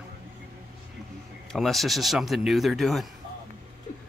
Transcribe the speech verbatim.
Unless this is something new they're doing.